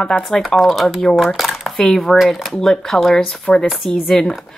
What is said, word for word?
That's like all of your favorite lip colors for the season.